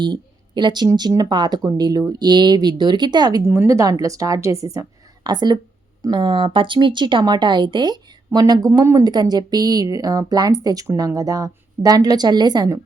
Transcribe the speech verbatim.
ఇలా చిన్న చిన్న పాత కుండీలు ఏవి దొరికితే అవి ముందు దాంట్లో స్టార్ట్ చేసేసాం. అసలు పచ్చిమిర్చి టమాటా అయితే మొన్న గుమ్మం ముందుకని చెప్పి ప్లాంట్స్ తెచ్చుకున్నాం కదా, దాంట్లో చల్లేసాను.